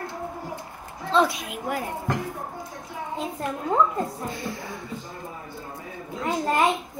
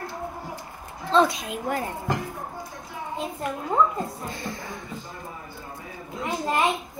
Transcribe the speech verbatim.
Okay, whatever. It's a motorcycle. I like